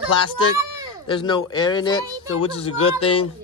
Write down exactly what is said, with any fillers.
plastic. There's no air in it, so which is a good thing.